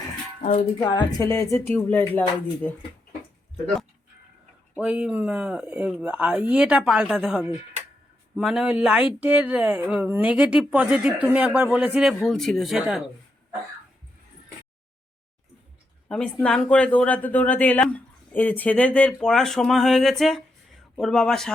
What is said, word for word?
আর ওদিকে আর এক ছেলে এসে টিউবলাইট লাগাই দিতে। ওই ইয়েটা পাল্টাতে হবে, মানে ওই লাইটের নেগেটিভ পজিটিভ তুমি একবার বলেছিলে ভুল ছিল সেটা। আমি স্নান করে দৌড়াতে দৌড়াতে এলাম, এই ছেলেদের পড়ার সময় হয়ে গেছে, ওর বাবা